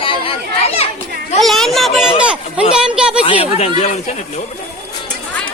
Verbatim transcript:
લાઈનમાં પણ અંદર અંદર એમ કે પછી